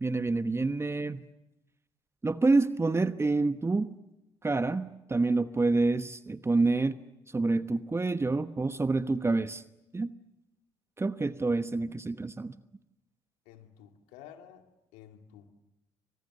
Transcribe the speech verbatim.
Viene, viene, viene. Lo puedes poner en tu cara, también lo puedes eh, poner sobre tu cuello o sobre tu cabeza. ¿Ya? ¿Qué objeto es en el que estoy pensando? En tu cara, en tu